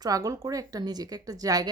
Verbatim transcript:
struggle করে একটা নিজেকে একটা জায়গায়